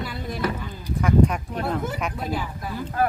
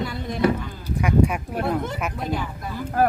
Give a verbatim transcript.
นั้นเลยนะคะคักคักพี่น้องคักขนาด